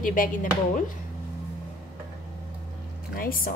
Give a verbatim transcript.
Put it back in the bowl. Nice soft.